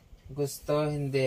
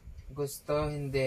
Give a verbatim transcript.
Gusto, hindi.